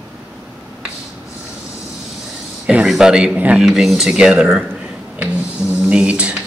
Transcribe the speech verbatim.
Everybody yes. weaving yeah. together in neat